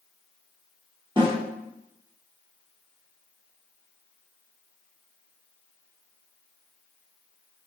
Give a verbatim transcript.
(no speech)